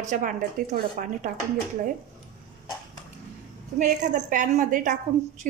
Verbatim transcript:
च्या भांड्यात थोडं पाणी टाकून घेतलंय. तुम्ही एखाद्या पॅन मध्ये टाकून